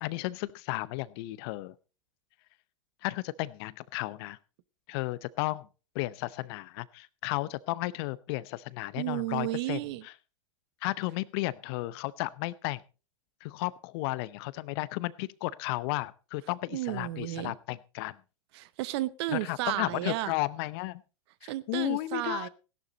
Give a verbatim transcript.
อันนี้ฉันศึกษามาอย่างดีเธอ ถ้าเธอจะแต่งงานกับเขานะ เธอจะต้องเปลี่ยนศาสนา เขาจะต้องให้เธอเปลี่ยนศาสนาแน่นอน ร้อยเปอร์เซ็นต์ ถ้าเธอไม่เปลี่ยนเธอ เขาจะไม่แต่ง คือครอบครัว อะไรอย่างเงี้ย เขาจะไม่ได้ คือมันผิดกฎเขาอะ คือต้องไปอิสลามกับอิสลามแต่งกัน แล้วฉันตื่เธอนถาม ต้สาองถามว่ายเธออะ พร้อมไหมอะ? ฉัน อุตื่น๊ย สไม่ไดา้ ย